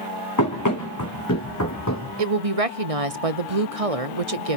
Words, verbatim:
It will be recognized by the blue color which it gives.